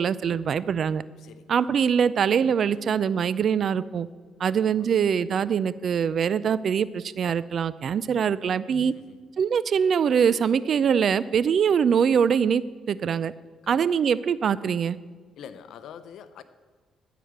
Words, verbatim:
சிலர் பயப்படுறாங்க. சரி. அப்படி இல்ல தலையில வலிச்சா அது மைக்ரேனா இருக்கும். அது வந்து ஏதாவது எனக்கு வேற ஏதாவது பெரிய பிரச்சனையா இருக்கலாம். கேன்சரா இருக்கலாம். இப்படி ம்ஹ்ம். சின்ன சின்ன ஒரு சமிக்கைகள பெரிய ஒரு நோயோட இணைத்துக்கிறாங்க. அத நீங்க எப்படி பார்க்குறீங்க? இல்லங்க. அதாவது